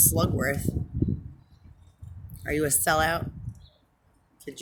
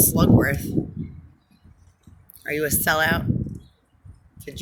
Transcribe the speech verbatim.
Slugworth, are you a sellout?